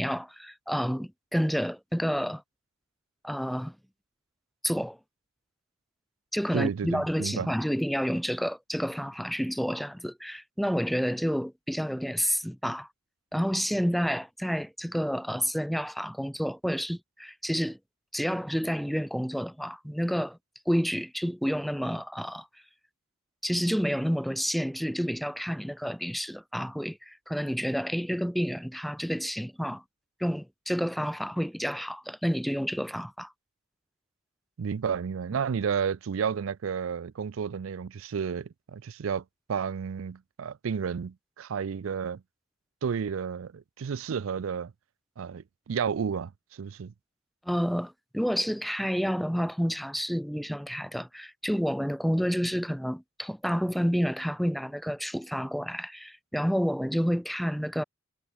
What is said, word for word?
要嗯跟着那个呃做，就可能对对对，遇到这个明白。情况就一定要用这个这个方法去做这样子。那我觉得就比较有点死板。然后现在在这个呃私人药房工作，或者是其实只要不是在医院工作的话，你那个规矩就不用那么呃，其实就没有那么多限制，就比较看你那个临时的发挥。可能你觉得，哎，这个病人他这个情况用这个方法会比较好的，那你就用这个方法。明白明白。那你的主要的那个工作的内容就是呃，就是要帮呃病人开一个对的，就是适合的呃药物啊，是不是？呃，如果是开药的话，通常是医生开的。就我们的工作就是可能通大部分病人他会拿那个处方过来，然后我们就会看那个